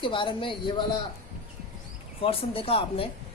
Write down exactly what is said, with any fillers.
के बारे में ये वाला पोर्शन देखा आपने,